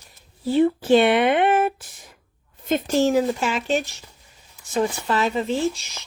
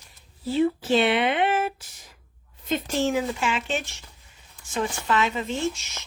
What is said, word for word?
You get fifteen in the package, so it's five of each.